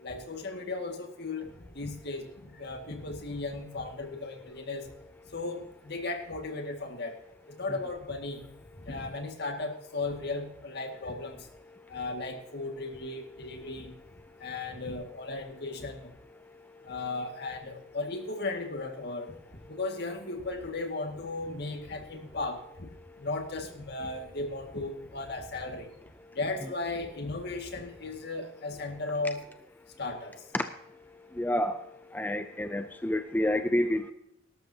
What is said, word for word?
Like social media also fuel these days. Uh, people see young founder becoming millionaires, so they get motivated from that. It's not about money. Uh, many startups solve real life problems uh, like food delivery, delivery and uh, online education uh, and or eco-friendly product or because young people today want to make an impact, not just uh, they want to earn a salary. That's why innovation is uh, a center of startups. Yeah, I can absolutely agree with you.